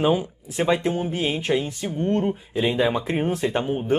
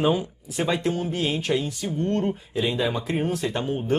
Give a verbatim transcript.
Não, você vai ter um ambiente aí inseguro, ele ainda é uma criança, ele está moldando